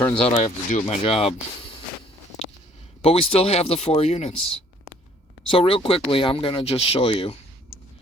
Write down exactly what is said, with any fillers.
Turns out I have to do my job. But we still have the four units. So real quickly, I'm going to just show you